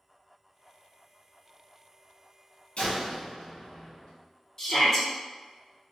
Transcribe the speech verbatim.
Shit.